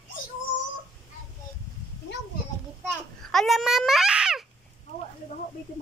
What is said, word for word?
Alam, Mama!